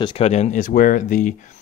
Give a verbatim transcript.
is cut in is where the